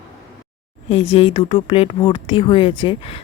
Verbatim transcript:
এই যে এই দুটো প্লেট ভর্তি হয়েছে,